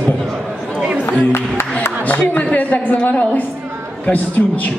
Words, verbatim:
И... Чем это я так заморалась? Костюмчик.